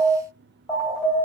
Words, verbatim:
(no speech)